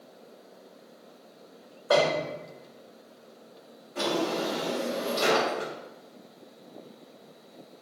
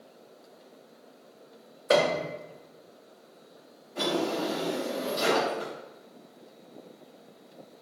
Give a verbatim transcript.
(no speech)